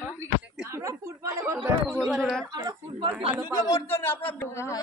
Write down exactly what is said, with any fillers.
আমরা ফুটবলে বন্ধুরা ফুটবল ভালো পাবো।